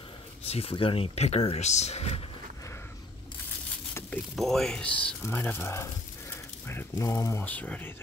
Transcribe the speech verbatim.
See if we got any pickers. The big boys. I might have a, might have, no, almost ready there.